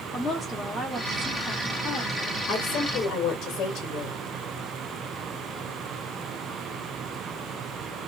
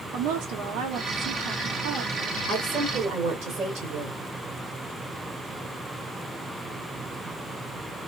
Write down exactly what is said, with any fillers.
And most of all, I want to see Captain Hahn. I've something I want to say to you.